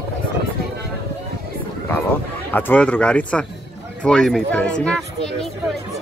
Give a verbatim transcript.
Bravo. A tvoja drugarica? Tvoje ime i prezime?